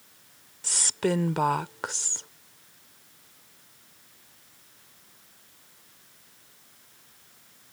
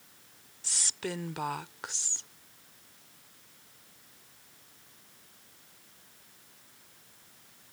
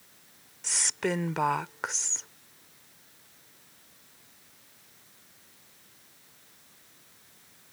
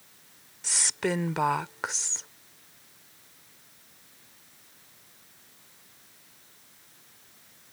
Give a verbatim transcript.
Spinbox,